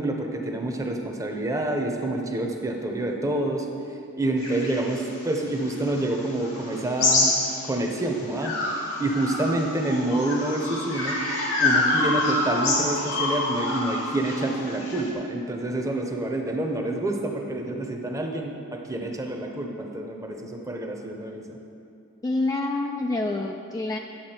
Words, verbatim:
porque tiene mucha responsabilidad y es como el chivo expiatorio de todos. Y entonces llegamos, pues, y justo nos llegó como, como esa conexión, como, ah, y justamente en el modo uno versus uno, uno tiene totalmente responsabilidad y no hay quien echarle la culpa. Entonces eso a los jugadores de LoL no les gusta porque ellos necesitan a alguien a quien echarle la culpa. Entonces me parece súper gracioso eso. Claro, claro.